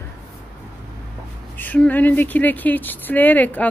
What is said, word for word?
Şunun önündeki lekeyi çitleyerek